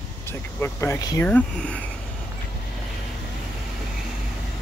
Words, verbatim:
Take a look back here.